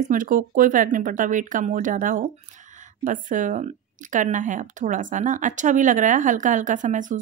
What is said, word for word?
मेरे को कोई फ़र्क नहीं पड़ता वेट कम हो ज़्यादा हो, बस करना है अब थोड़ा सा ना। अच्छा भी लग रहा है, हल्का हल्का सा महसूस